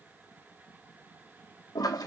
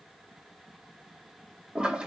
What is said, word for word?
(no speech)